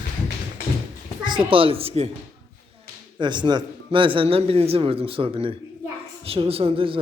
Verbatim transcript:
Stopalitski. Əsnət. Mən səndən birinci vurdum sobini. Yaxşı. İşığı söndür.